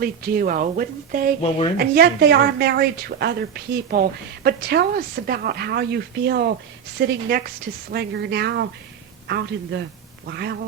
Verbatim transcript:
duo, wouldn't they? Well, we're in and yet they are married to other people. But tell us about how you feel sitting next to Slinger now out in the wild.